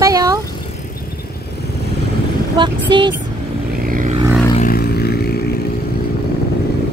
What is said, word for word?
Tayo. Waxis.